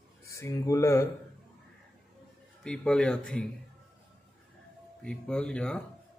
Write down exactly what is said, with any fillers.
singular people या thing, people या